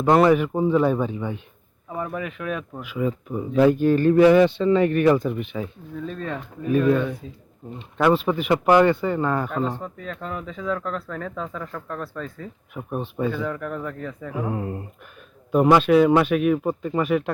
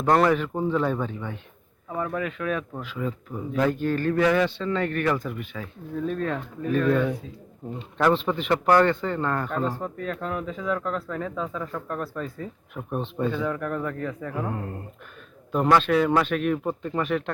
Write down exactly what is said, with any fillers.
বাংলাদেশের কোন জেলায় বাড়ি ভাই? আমার বাড়ি শরীয়তপুর। শরীয়তপুর। ভাই কি লিবিয়ায় আছেন না এগ্রিকালচার বিষয়? লিবিয়া লিবিয়া আছি। কাগজপত্র সব পাওয়া গেছে না এখনো? কাগজপত্র এখনো দেশে যাওয়ার কাগজ পাইনি, তাছাড়া সব কাগজ পাইছি। সব কাগজ পাইছি, দেশে যাওয়ার কাগজ বাকি আছে এখনো। তো মাসে মাসে কি প্রত্যেক মাসে